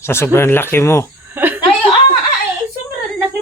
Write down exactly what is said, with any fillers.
Sa sobrang laki mo. Ay, ah, ay, sobrang laki